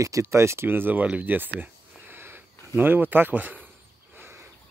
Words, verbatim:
Их китайскими называли в детстве. Ну и вот так вот.